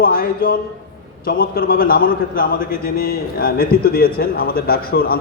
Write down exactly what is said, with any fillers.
আয়োজন চমৎকারভাবে নামানোর ক্ষেত্রে আমাদেরকে যিনি নেতৃত্ব দিয়েছেন আমাদের ডাকসুর